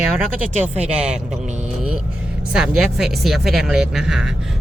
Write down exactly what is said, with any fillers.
แล้วเราก็จะเจอไฟแดงตรงนี้สามแยกไฟสี่แยกไฟแดงเล็กนะคะ